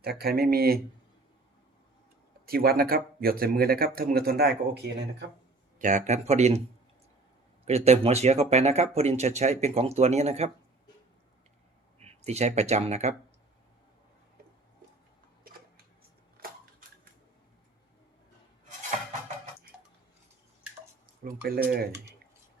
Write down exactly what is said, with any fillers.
ถ้าใครไม่มีที่วัดนะครับหยดใส่มือนะครับถ้ามือทนได้ก็โอเคเลยนะครับจากนั้นพ่อดินก็จะเติมหัวเชื้อเข้าไปนะครับพ่อดินจะใช้เป็นของตัวนี้นะครับที่ใช้ประจำนะครับลงไปเลย